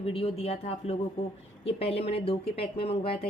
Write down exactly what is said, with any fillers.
Video दिया था आप लोगों को। ये पहले मैंने दो के पैक में मंगवाया था,